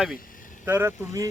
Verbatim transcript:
तर तुम्ही